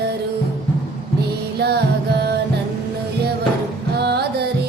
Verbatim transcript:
నీలాగా నన్ను ఎవరు ఆదరి